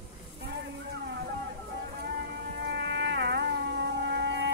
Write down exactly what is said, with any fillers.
(no speech)